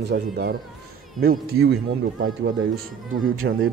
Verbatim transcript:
nos ajudaram. Meu tio, irmão do meu pai, tio Adeilson, do Rio de Janeiro,